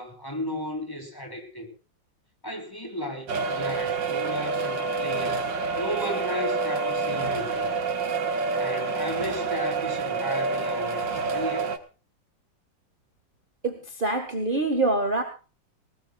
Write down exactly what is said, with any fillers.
unknown is addictive. I feel like we are explorers in a place no one has ever seen before, and every step is entirely unfamiliar. Exactly, you're right.